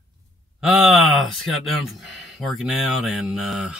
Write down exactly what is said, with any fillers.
Ah, uh, just got done working out and uh,